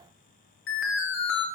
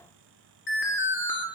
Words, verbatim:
(no speech)